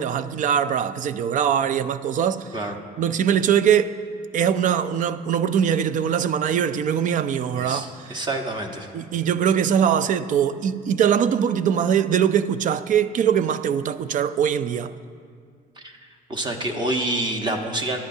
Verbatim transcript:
vas a alquilar, para, qué sé yo, grabar y demás cosas, claro. No exime el hecho de que es una, una, una oportunidad que yo tengo en la semana de divertirme con mis amigos, ¿verdad? Exactamente. Y, y yo creo que esa es la base de todo. Y, y te hablándote un poquitito más de, de lo que escuchás, ¿qué, ¿qué es lo que más te gusta escuchar hoy en día? O sea, que hoy la música